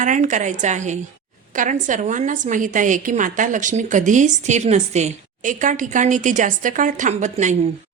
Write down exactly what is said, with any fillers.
पारायण करायचं आहे. कारण सर्वांनाच माहीत आहे की माता लक्ष्मी कधीही स्थिर नसते. एका ठिकाणी ती जास्त काळ थांबत नाही.